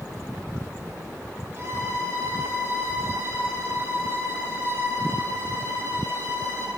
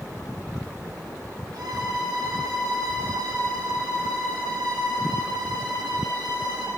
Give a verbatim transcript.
(no speech)